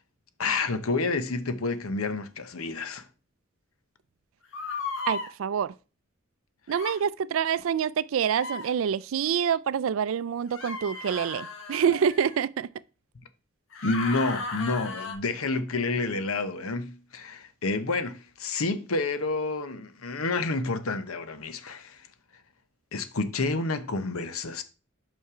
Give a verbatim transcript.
Ah, lo que voy a decir te puede cambiar nuestras vidas. Ay, por favor. No me digas que otra vez soñaste que eras el elegido para salvar el mundo con tu ukelele. No, no, deja el ukelele de lado, ¿eh? Eh, bueno, sí, pero no es lo importante ahora mismo. Escuché una conversación